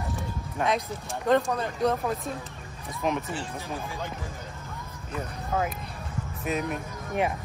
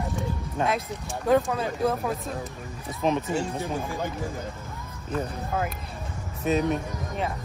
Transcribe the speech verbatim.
No. Actually, you want to form a, you want to form a team? Let's form a team. Let's form a team. Yeah. All right. Feel me? Yeah.